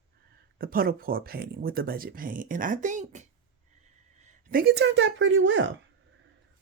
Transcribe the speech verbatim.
the puddle pour painting with the budget paint. And I think, I think it turned out pretty well.